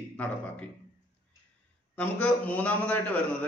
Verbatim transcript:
നടപ്പാക്കി. നമുക്ക് മൂന്നാമതായിട്ട് വരുന്നത്